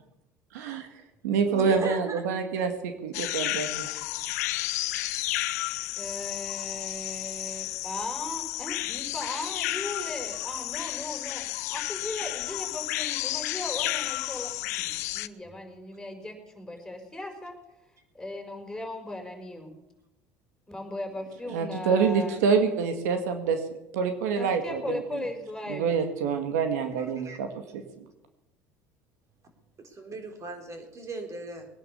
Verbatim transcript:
Nipo wewe unapambana kila siku iko kwa eh ba nipo ah yule ah no no no afu vile vile kwa unajua wale wanasola mimi jamani nimehijack chumba cha siasa eh naongelea mambo ya naniu mambo ya perfume na tutarudi tutarudi kwenye siasa muda pole pole live pole pole live ngoja tuangalie niangalie niko hapa Facebook subiri kwanza tuendelea.